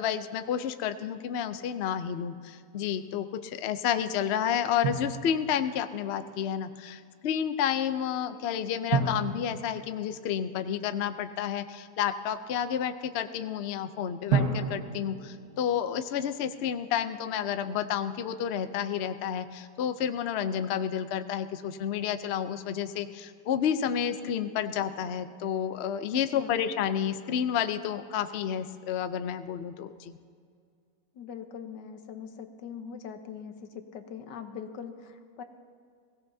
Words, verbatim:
Wise मैं कोशिश करती हूँ कि मैं उसे ना ही लूँ। जी, तो कुछ ऐसा ही चल रहा है और जो स्क्रीन टाइम की आपने बात की है ना, स्क्रीन टाइम कह लीजिए मेरा काम भी ऐसा है कि मुझे स्क्रीन पर ही करना पड़ता है। लैपटॉप के आगे बैठ के करती हूँ या फ़ोन पे बैठ कर करती हूँ। तो इस वज़ह से स्क्रीन टाइम तो मैं अगर अब बताऊँ कि वो तो रहता ही रहता है। तो फिर मनोरंजन का भी दिल करता है कि सोशल मीडिया चलाऊँ, उस वज़ह से वो भी समय स्क्रीन पर जाता है। तो अ, ये तो जी। परेशानी स्क्रीन वाली तो काफ़ी है स अगर मैं बोलूँ तो। जी। बिल्कुल, मैं समझ सकती हूँ, हो जाती हैं ऐसी दिक्कतें। आप बिल्कुल प